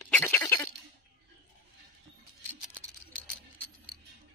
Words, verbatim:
(no speech)